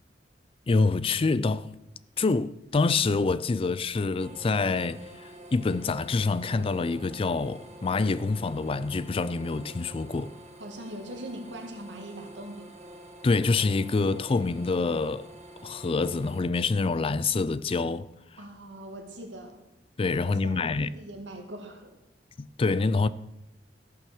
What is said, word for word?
有去到，就当时我记得是在一本杂志上看到了一个叫蚂蚁工坊的玩具，不知道你有没有听说过？好像有，就是你观察蚂蚁打洞吗？对，就是一个透明的盒子，然后里面是那种蓝色的胶，啊，我记得，对，然后你好像我买，也买过。对，你然后